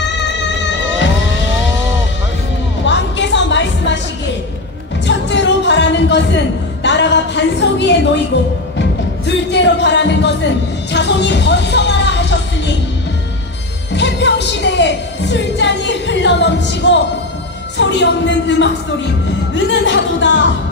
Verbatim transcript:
왕께서 말씀하시길 첫째로 바라는 것은 나라가 반석 위에 놓이고 둘째로 바라는 것은 자손이 번성하라 하셨으니 태평시대에 술잔이 흘러넘치고 소리 없는 음악 소리 은은하도다.